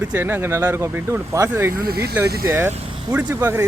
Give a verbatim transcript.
பிடிச்ச என்ன அங்கே நல்லாயிருக்கும் அப்படின்ட்டு ஒன்று பார்சல் வாங்கிட்டு வந்து வீட்டில் வச்சுட்டு பிடிச்சி பார்க்குற